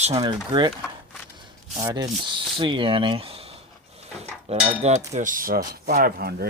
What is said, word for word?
center grit. I didn't see any, but I got this uh, five hundred.